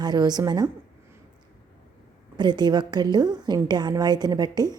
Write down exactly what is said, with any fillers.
ఆ రోజు మనం ప్రతి ఒక్కళ్ళు ఇంటి ఆనవాయితీని బట్టి